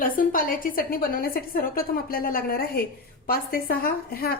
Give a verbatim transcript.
लसूण पाल्याची चटणी बनवण्यासाठी सर्वप्रथम आपल्याला लागणार आहे पाच ते सहा ह्या